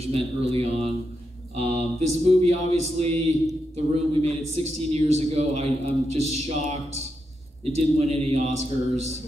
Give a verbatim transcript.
early on. Um, this movie, obviously, The Room, we made it sixteen years ago. I, I'm just shocked it didn't win any Oscars.